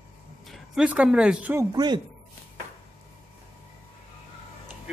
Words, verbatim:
This camera is so great.